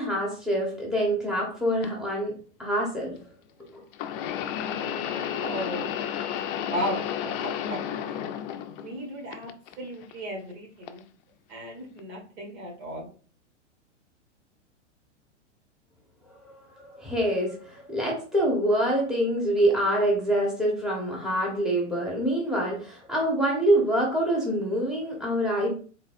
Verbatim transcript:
House shift, then clap for one herself. Oh, wow. We did absolutely everything and nothing at all. Yes, let's the world thinks we are exhausted from hard labor. Meanwhile, our only workout is moving our